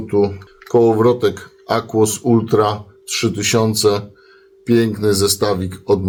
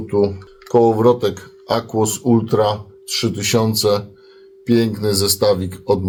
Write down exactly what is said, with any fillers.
Tu kołowrotek Aquos Ultra trzy tysiące, piękny zestawik od